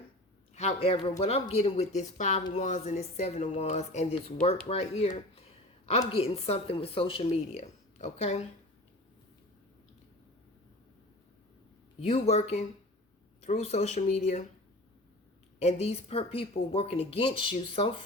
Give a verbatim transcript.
However, what I'm getting with this Five of Wands and this Seven of Wands and this work right here, I'm getting something with social media, okay? You working through social media and these per people working against you, some